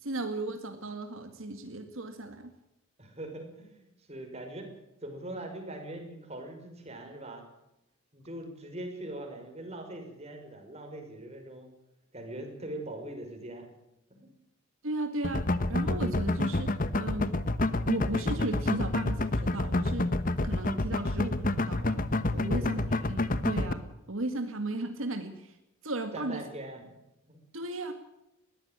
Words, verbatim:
现在我如果找到的话，我自己直接做下来。是感觉怎么说呢？就感觉你考试之前是吧？你就直接去的话，感觉跟浪费时间似的，浪费几十分钟，感觉特别宝贵的时间。对呀，对呀。然后我觉得就是，嗯，我不是就是提早半个小时到，我是可能提早十五分钟到。我会像别人，对呀，我会像他们一样在那里坐着站半个小时。半天。对呀，